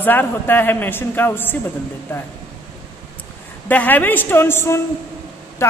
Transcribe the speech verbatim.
औजार होता है मशीन का, उससे बदल देता है। The heavy stone